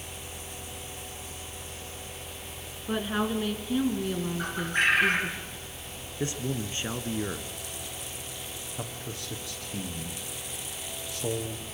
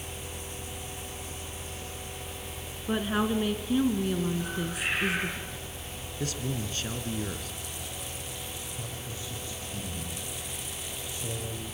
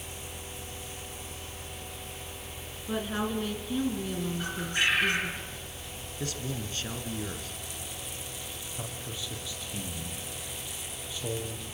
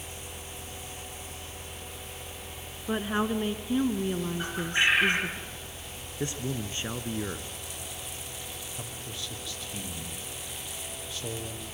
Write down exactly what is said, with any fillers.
But how to make him realize this is the... This woman shall be yours. Chapter sixteen. Soul